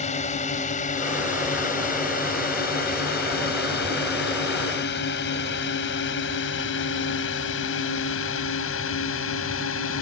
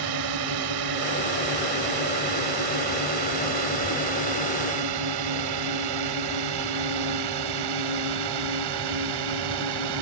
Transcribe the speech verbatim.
(no speech)